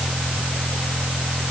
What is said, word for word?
(no speech)